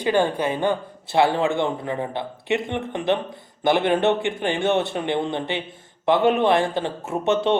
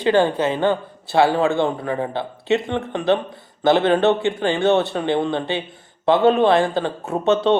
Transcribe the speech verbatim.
చేయడానికి ఆయన చాలినవాడుగా ఉంటున్నాడంట. కీర్తన గ్రంథం నలభై రెండవ కీర్తన ఎనిమిదవ వచనంలో ఏముందంటే, పగలు ఆయన తన కృపతో